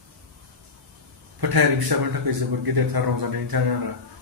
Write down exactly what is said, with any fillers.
फोथायारि हिसाबनि थाखाय जोबोद गेदेरथार रंजानायनि थार आरो